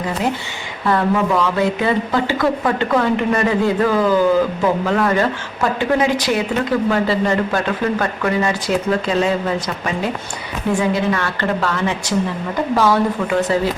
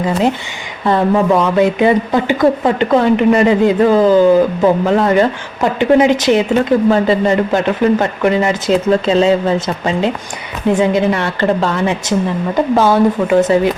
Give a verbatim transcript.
కానీ మా బాబు అయితే అది పట్టుకో పట్టుకో అంటున్నాడు. అది ఏదో బొమ్మలాగా పట్టుకున్నాడు, చేతిలోకి ఇవ్వమంటున్నాడు. బటర్ఫ్లైని పట్టుకొని నాడు చేతిలోకి ఎలా ఇవ్వాలి చెప్పండి. నిజంగానే నాకు అక్కడ బాగా నచ్చింది అనమాట. బాగుంది ఫొటోస్ అవి.